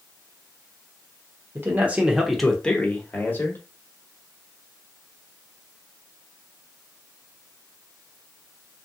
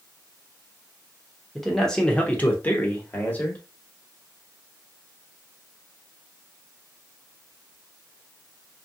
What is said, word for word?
It did not seem to help you to a theory, I answered.